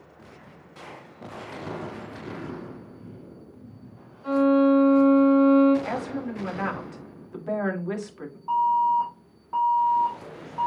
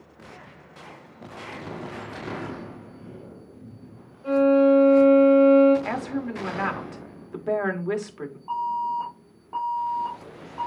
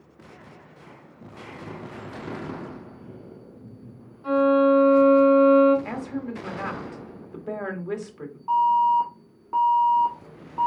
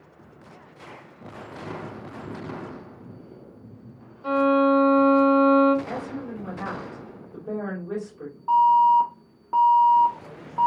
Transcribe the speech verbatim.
As Herman went out, the Baron whispered,